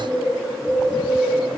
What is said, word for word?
(no speech)